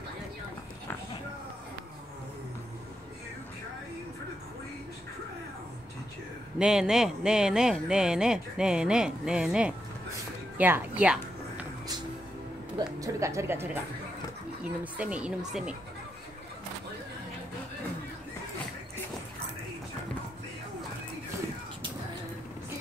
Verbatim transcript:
ねえねえねえねえねえねえねえねえねえねえ야 야 저리가 저리가 저리가 이놈 쌤이 이놈 쌤이